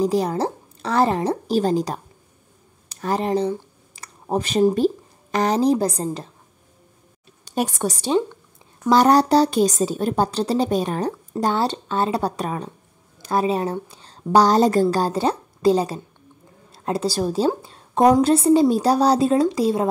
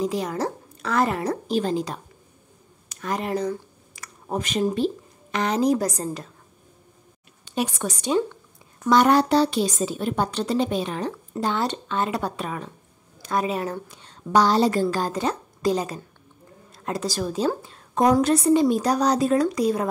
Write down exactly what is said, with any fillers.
വനിതയാണ്. ആരാണ് ഈ വനിത? ആരാണ്? Option B Annie Besant. Next question, Maratha Kesari ഒരു പത്രത്തിൻ്റെ പേരാണ്. ഇത് ആര് ആരുടെ പത്രമാണ്? ആരുടെയാണ്? ബാലഗംഗാധര തിലകൻ. അടുത്ത ചോദ്യം, കോൺഗ്രസിൻ്റെ മിതവാദികളും തീവ്രവാദികളും